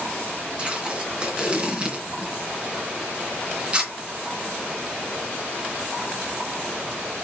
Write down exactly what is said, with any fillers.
(no speech)